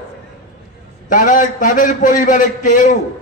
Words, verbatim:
তারা তাদের পরিবারে কেউ